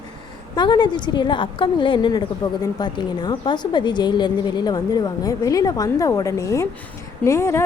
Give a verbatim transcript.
மகாநதி சீரியலில் அப்கமிங்கில் என்ன நடக்க போகுதுன்னு பார்த்தீங்கன்னா, பசுபதி ஜெயிலேருந்து வெளியில் வந்துடுவாங்க. வெளியில் வந்த உடனே நேராக